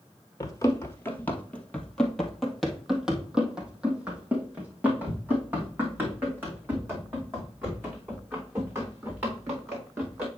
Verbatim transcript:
(no speech)